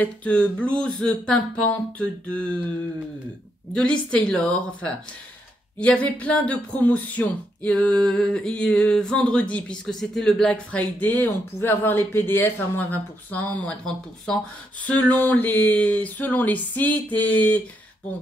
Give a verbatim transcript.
Cette blouse pimpante de, de Liz Taylor, enfin, il y avait plein de promotions. Euh, et, euh, vendredi, puisque c'était le Black Friday, on pouvait avoir les P D F à moins vingt pour cent, moins trente pour cent, selon les, selon les sites et...